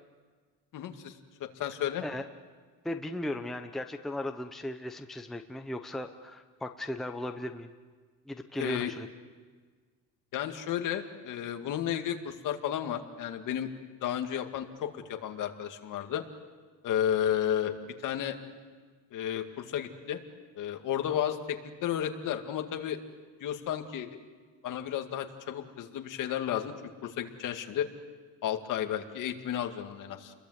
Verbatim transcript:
Hı hı, siz, sen söyle. E, Ve bilmiyorum yani gerçekten aradığım şey resim çizmek mi yoksa farklı şeyler bulabilir miyim? Gidip geliyorum Ee, sürekli. Yani şöyle, e, bununla ilgili kurslar falan var. Yani benim daha önce yapan, çok kötü yapan bir arkadaşım vardı. Ee, bir tane e, kursa gitti. Ee, orada bazı teknikler öğrettiler. Ama tabii diyorsan ki bana biraz daha çabuk, hızlı bir şeyler lazım. Çünkü kursa gideceksin şimdi. altı ay belki eğitimini alacaksın onun en az.